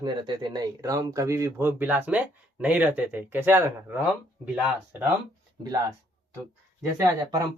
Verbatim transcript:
में रहते थे, नहीं, राम कभी भी भोग विलास में नहीं रहते थे। कैसे याद रखना, राम विलास, राम विलास। तो जैसे आ जाए परम